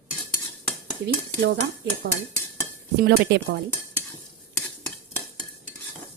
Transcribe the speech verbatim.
ఇవి స్లోగా వేపుకోవాలి, సిమ్లో పెట్టి వేపుకోవాలి.